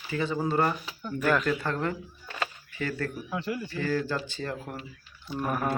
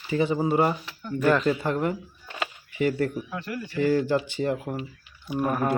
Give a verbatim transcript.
ঠিক আছে বন্ধুরা, দেখতে থাকবেন। খেয়ে দেখুন, খেয়ে যাচ্ছি এখন।